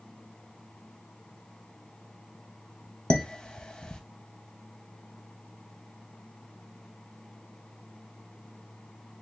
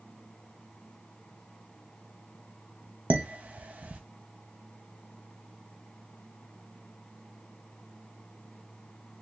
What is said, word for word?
(no speech)